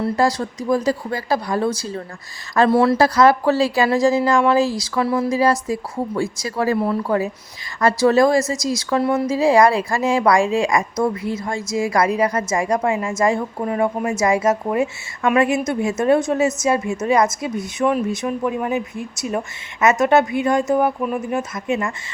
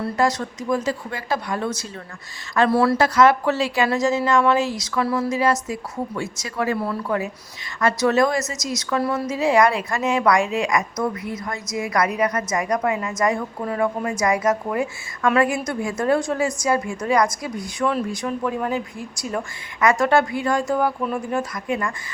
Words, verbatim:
মনটা সত্যি বলতে খুব একটা ভালোও ছিল না। আর মনটা খারাপ করলেই কেন জানি না আমার এই ইস্কন মন্দিরে আসতে খুব ইচ্ছে করে, মন করে। আর চলেও এসেছি ইস্কন মন্দিরে। আর এখানে বাইরে এত ভিড় হয় যে গাড়ি রাখার জায়গা পায় না। যাই হোক, কোনো রকমের জায়গা করে আমরা কিন্তু ভেতরেও চলে এসেছি। আর ভেতরে আজকে ভীষণ ভীষণ পরিমাণে ভিড় ছিল। এতটা ভিড় হয়তো বা কোনো দিনও থাকে না।